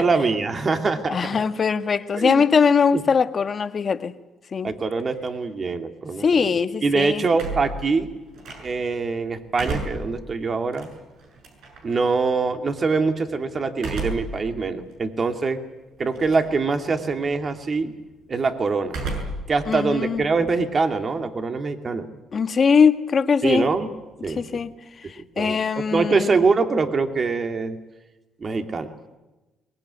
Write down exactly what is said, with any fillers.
la mía. Ah, perfecto. Sí, a mí también me gusta la corona, fíjate. La Sí. corona está muy bien, la corona está muy bien. Sí, sí, Y de hecho, sí. aquí eh, en España, que es donde estoy yo ahora, no, no se ve mucha cerveza latina y de mi país menos. Entonces, creo que la que más se asemeja así es la corona, que hasta donde creo es Ujú. mexicana, ¿no? La corona es mexicana. Sí, creo que Sí, sí. ¿no? Sí, Sí, sí. sí. Sí, sí, está bien. No, no estoy Em, seguro, pero creo que es mexicana.